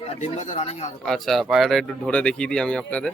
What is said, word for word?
আচ্ছা পায়রাটা একটু ধরে দেখিয়ে দিই আমি আপনাদের।